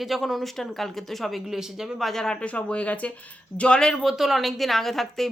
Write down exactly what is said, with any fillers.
যখন অনুষ্ঠান কালকে তো সব এগুলো এসে যাবে, বাজার হাটে সব হয়ে গেছে। জলের বোতল অনেক দিন আগে থাকতেই